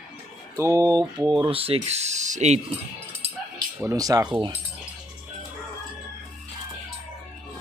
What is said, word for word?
two, four, six, eight. Walong sako.